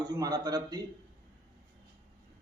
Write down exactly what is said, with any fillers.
મારા તરફથી